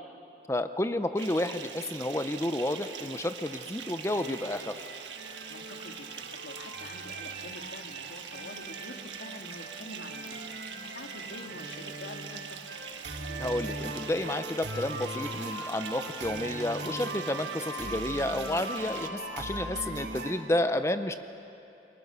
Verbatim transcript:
فكل ما كل واحد يحس إن هو ليه دور واضح، المشاركة بتزيد والجو بيبقى أخف. منطقي جدًا. طب لو حد عنده قلق كابر بقى من موضوع الطوارئ وبيرفض فعلًا إنه يتكلم عن المشاكل، أعمل إزاي إنه يشارك بقى من غير ضغط؟ هاقول لِك، أنتِ ابدئي معاه كده بكلام بسيط من عن مواقف يومية، وشاركي كمان قصص إيجابية أو عادية يحس عشان يحس إن التدريب ده أمان مش